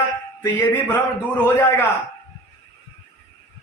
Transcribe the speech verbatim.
तो ये भी भ्रम दूर हो जाएगा।